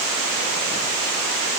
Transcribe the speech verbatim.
(no speech)